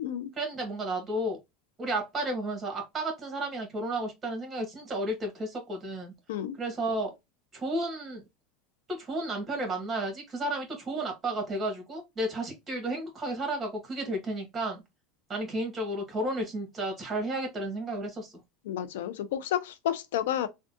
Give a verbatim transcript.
음. 그랬는데 뭔가 나도 우리 아빠를 보면서 '아빠 같은 사람이랑 결혼하고 싶다.'는 생각을 진짜 어릴 때부터 했었거든. 음. 그래서 좋은 또 좋은 남편을 만나야지 그 사람이 또 좋은 아빠가 돼 가지고 내 자식들도 행복하게 살아가고 그게 될 테니까 나는 개인적으로 '결혼을 진짜 잘 해야겠다.'는 생각을 했었어. 맞아요. 그래서 복싹 속박 쓰다가